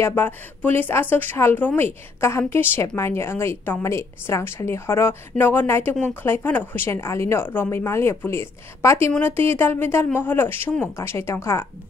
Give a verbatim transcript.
Yaba police asak shal romi kaham ke shep manya angai tong mani serang shani horo nogo naituk mung klaipano Hussein Ali no romi malia police pati munati dal medal moholo shungmong kasai tongka